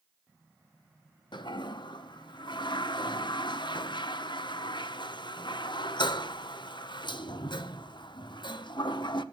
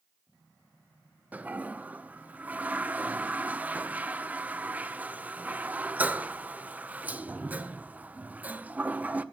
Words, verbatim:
(no speech)